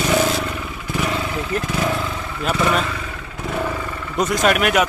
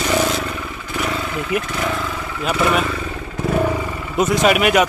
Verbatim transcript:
देखिए यहाँ पर मैं दूसरी साइड में जा